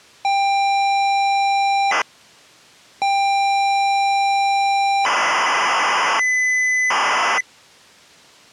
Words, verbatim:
(no speech)